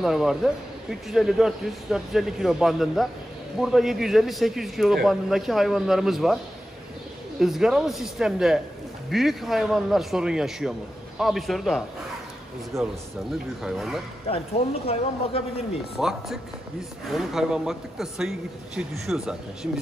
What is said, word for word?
vardı. üç yüz elli dört yüz dört yüz elli kilo bandında. Burada yedi yüz elli sekiz yüz kilo evet. bandındaki hayvanlarımız var. Izgaralı sistemde büyük hayvanlar sorun yaşıyor mu? Ha bir soru daha. Izgaralı sistemde büyük hayvanlar. Yani tonluk hayvan bakabilir miyiz? Baktık. Biz tonluk hayvan baktık da sayı gittikçe düşüyor zaten. Şimdi